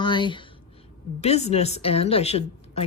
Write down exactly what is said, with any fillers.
My business end, I should I